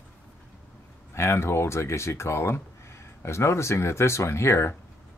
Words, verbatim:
handholds, I guess you'd call them. I was noticing that this one here